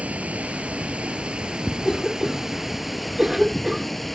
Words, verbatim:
(no speech)